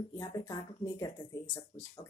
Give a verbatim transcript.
यहाँ पे काउंट नहीं करते थे ये सब कुछ। ओके।